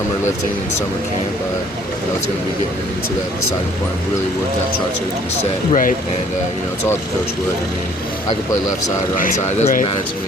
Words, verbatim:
Summer lifting and summer camp, uh, you know, it's going to be getting into that deciding point of really working that shot to be set. Right. And, uh, you know, it's all up to Coach Wood. I mean, I can play left side, right side. It doesn't right. matter to me.